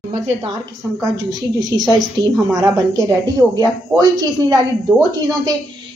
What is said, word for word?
मज़ेदार किस्म का जूसी जूसी सा स्टीम हमारा बनके रेडी हो गया। कोई चीज़ नहीं डाली, दो चीज़ों से